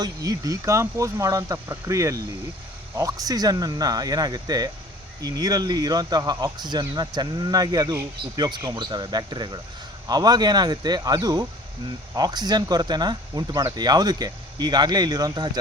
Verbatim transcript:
ಈ ಡಿಕಾಂಪೋಸ್ ಮಾಡೋಂಥ ಪ್ರಕ್ರಿಯೆಯಲ್ಲಿ ಆಕ್ಸಿಜನ್ನ ಏನಾಗುತ್ತೆ, ಈ ನೀರಲ್ಲಿ ಇರೋಂತಹ ಆಕ್ಸಿಜನ್ನ ಚೆನ್ನಾಗಿ ಅದು ಉಪಯೋಗಿಸ್ಕೊಂಡ್ಬಿಡ್ತವೆ ಬ್ಯಾಕ್ಟೀರಿಯಾಗಳು. ಆವಾಗ ಏನಾಗುತ್ತೆ, ಅದು ಆಕ್ಸಿಜನ್ ಕೊರತೆನ ಉಂಟು ಮಾಡುತ್ತೆ. ಯಾವುದಕ್ಕೆ? ಈಗಾಗಲೇ ಇಲ್ಲಿರುವಂತಹ